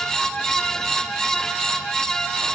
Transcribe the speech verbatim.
(no speech)